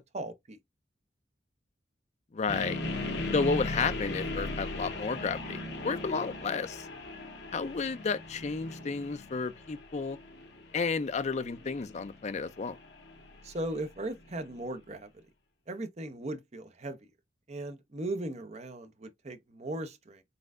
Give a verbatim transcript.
tall peak. Right. So what would happen if Earth had a lot more gravity, or even a lot less? How would that change things for people and other living things on the planet as well? So, if Earth had more gravity, everything would feel heavier, and moving around would take more strength